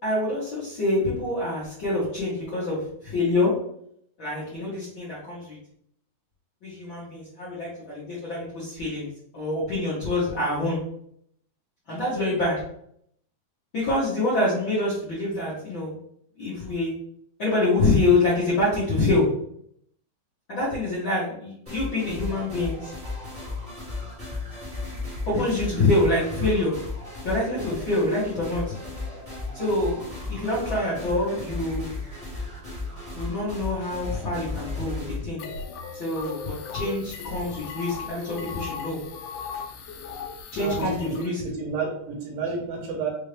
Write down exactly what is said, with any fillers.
I would also say people are scared of change because of failure. Like, you know, this thing that comes with we human beings, how we like to validate other people's feelings or opinion towards our own. And that's very bad because the world has made us to believe that, you know, if we, anybody who feels like it's a bad thing to feel. And that thing is a lie. Y- You being a human being opens you to fail, like failure. You're likely to fail, like it or not. So if you don't try at all, you will not know how far you can go with the thing. So, but change comes with risk. That's what people should know. Change comes with risk. with a, nat- with a nat- natural